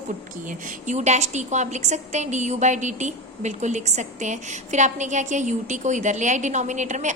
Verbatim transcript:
Put की है। You dash T को आप लिख सकते हैं D you by D T, बिल्कुल लिख सकते हैं। फिर आपने क्या किया, यू टी को इधर ले आए डिनोमिनेटर में,